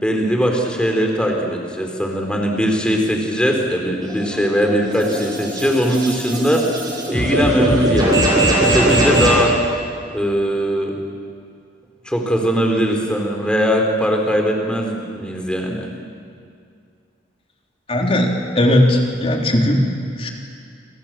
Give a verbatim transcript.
belli başlı şeyleri takip edeceğiz sanırım. Hani bir şey seçeceğiz, bir, bir şey veya birkaç şey seçeceğiz. Onun dışında ilgilenmemiz gerekiyor. Bu şekilde daha e, çok kazanabiliriz sanırım veya para kaybetmez miyiz yani? Kanka evet, yani çünkü